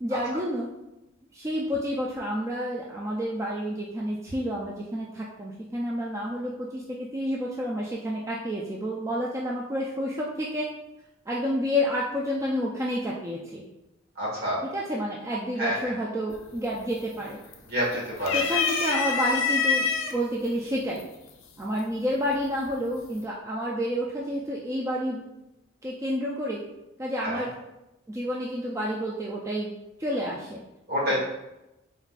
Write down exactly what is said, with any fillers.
যার জন্য সেই পঁচিশ বছর আমরা আমাদের বাড়ি যেখানে ছিল, আমরা যেখানে থাকতাম সেখানে আমরা না হলে পঁচিশ থেকে তিরিশ বছর আমরা সেখানে কাটিয়েছি। বলা চলে আমার পুরো শৈশব থেকে একদম বিয়ের আগ পর্যন্ত আমি ওখানেই কাটিয়েছি। আচ্ছা। ঠিক আছে? মানে এক দুই হ্যাঁ, বছর হ্যাঁ। হয়তো গ্যাপ যেতে পারে। গ্যাপ যেতে পারে। সেখান থেকে আমার বাড়ি কিন্তু বলতে গেলে সেটাই। আমার নিজের বাড়ি না হলেও কিন্তু আমার বেড়ে ওঠা যেহেতু এই বাড়িকে কেন্দ্র করে, কাজে আমার হ্যাঁ। জীবনে কিন্তু বাড়ি বলতে ওটাই চলে আসে। ওটাই।